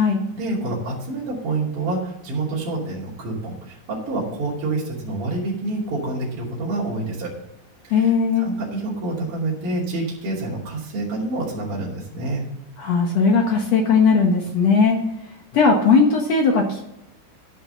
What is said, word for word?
はい。で、この集めたポイントは地元商店のクーポン、あとは公共施設の割引に交換できることが多いです。へえ。参加意欲を高めて地域経済の活性化にもつながるんですね。ああ、それが活性化になるんですね。では、ポイント制度がき